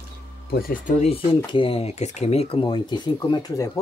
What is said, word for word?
Pues esto dicen que, que es quemé como veinticinco metros de agua.